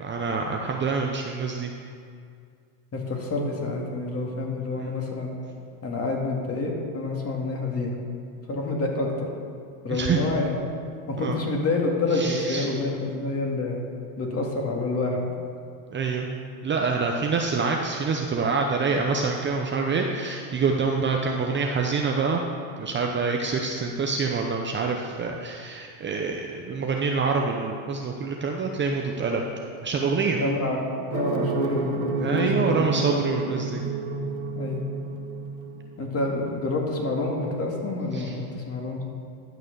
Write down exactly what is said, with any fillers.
انا الحمد لله مش من الناس دي. هي بتحصل لي ساعات يعني، لو فاهم اللي هو أنا مثلا أنا قاعد متضايق فأنا أسمع أغنية حزينة فأروح متضايق أكتر، رغم إن هو يعني ما كنتش اه. متضايق للدرجة، بس هي الأغنية الحزينة هي اللي بتأثر على الواحد. ايوه. لا انا في ناس العكس، في ناس بتبقى قاعده رايقه مثلا كده ومش عارف ايه، يجي قدامهم بقى كام اغنيه حزينه بقى، مش عارف بقى اكس اكس تنتاسيون ولا مش عارف آه، آه، المغنيين العرب الحزن وكل الكلام ده، تلاقي موده اتقلب عشان اغنيه. تامر تامر عاشور والناس ايوه، دي. رامي صبري والناس دي. أيوة. أنت جربت تسمع لهم قبل كده أصلا ولا ما بتسمع لهم؟